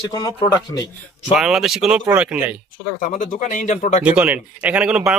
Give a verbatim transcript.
কোনো প্রোডাক্ট নেই, বাংলাদেশি কোনো প্রোডাক্ট নেই। সোজা কথা, আমাদের দোকানে ইন্ডিয়ান প্রোডাক্ট। দোকানে এখানে কোনো